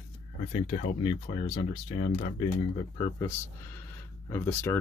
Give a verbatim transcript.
I think to help new players understand that being the purpose of the start